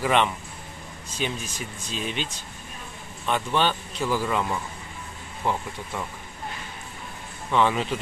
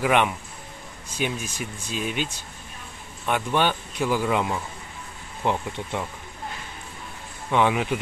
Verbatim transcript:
Грамм семьдесят девять, а два килограмма. Как это так? А, ну это